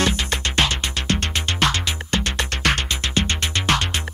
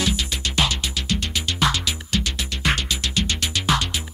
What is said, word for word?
(no speech)